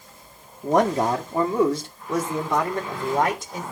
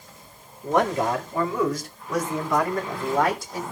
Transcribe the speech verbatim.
One god, Ormuzd, was the embodiment of light and